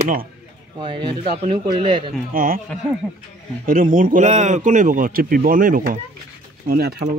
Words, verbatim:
ন হয় এটো আপুনিও কৰিলে হেতেন অ এটো মোৰ কৰা কোনে বক চিপি বনে বক মানে আঠা